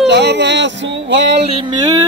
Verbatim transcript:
Tava a limite.